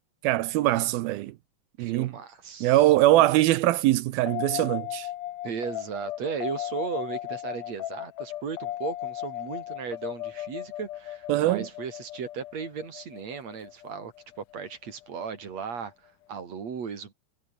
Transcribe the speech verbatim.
Cara, filmaço, velho. E é Filmaço. o, é o Avenger pra físico, cara, impressionante. Exato. É, eu sou meio que dessa área de exatas, curto um pouco, não sou muito nerdão de física, mas Aham. fui assistir até pra ir ver no cinema, né? Eles falam que, tipo, a parte que explode lá, a luz, o